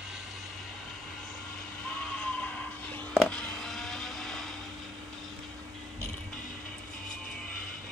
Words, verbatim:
(no speech)